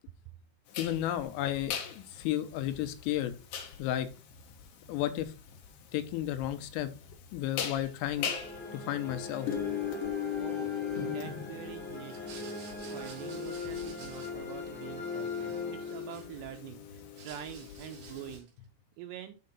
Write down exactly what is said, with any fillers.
Even now, I feel a little scared. Like, what if taking the wrong step whi- while trying to find myself? Oh, that's very relatable. Finding yourself is not about being perfect, it's about learning, trying, and growing. Even